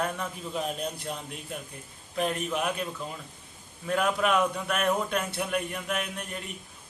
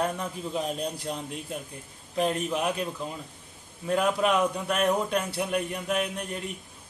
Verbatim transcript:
ਇਹਨਾਂ ਕੀ ਵਿਗਾੜ ਲਿਆ ਨਿਸ਼ਾਨਦੇਹੀ ਕਰਕੇ ਪੈੜੀ ਵਾਹ ਕੇ ਵਿਖਾਉਣ। ਮੇਰਾ ਭਰਾ ਉਦੋਂ ਦਾ ਇਹੋ ਟੈਨਸ਼ਨ ਲਈ ਜਾਂਦਾ, ਇਹਨੇ ਜਿਹੜੀ